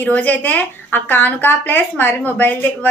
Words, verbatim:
ఈ రోజైతే ఆ కానుక ప్లస్ మరి మొబైల్